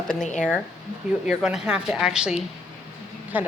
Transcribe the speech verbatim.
up in the air. You, you're going to have to actually